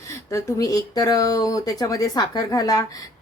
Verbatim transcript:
तर तुम्ही एकतर त्याच्यामध्ये साखर घाला